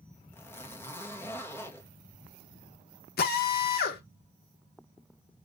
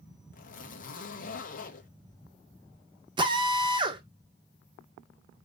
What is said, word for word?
(no speech)